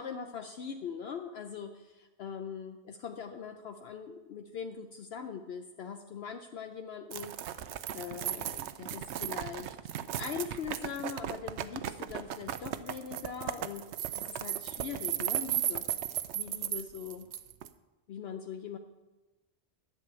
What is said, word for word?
immer verschieden, ne? Also, ähm, es kommt ja auch immer drauf an, mit wem du zusammen bist. Da hast du manchmal jemanden, äh, der ist vielleicht einfühlsamer, aber den liebst du dann vielleicht doch weniger. Und es ist halt schwierig, ne? Liebe, wie Liebe so, wie man so jemanden